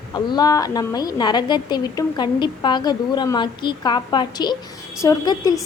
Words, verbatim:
அல்லாஹ் நம்மை நரகத்தை விட்டும் கண்டிப்பாக தூரமாக்கி காப்பாற்றி சொர்க்கத்தில்